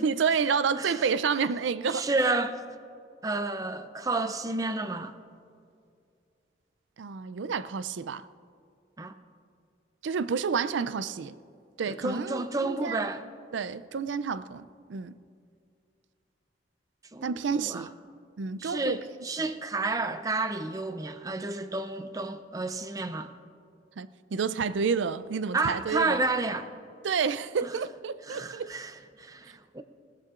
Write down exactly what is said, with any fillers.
你终于绕到最北上面那个。是，呃，靠西面的吗？啊、呃，有点靠西吧。啊？就是不是完全靠西，对，中中中部呗。对，中间差不多，嗯。但偏西。嗯，是是凯尔咖喱右面，呃，就是东东呃西面吗？你都猜对了，你怎么猜对了？啊，凯尔咖喱啊，对。